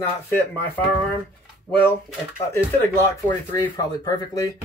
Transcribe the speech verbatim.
not fit my firearm well. It fit a Glock forty-three probably perfectly.